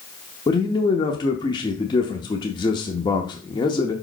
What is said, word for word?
But he knew enough to appreciate the difference which exists in boxing. Yes, it